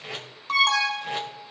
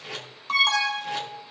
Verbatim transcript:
(no speech)